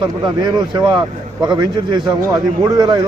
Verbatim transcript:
తరపున నేను సేవ ఒక వెంచర్ చేశాము. అది మూడు వేల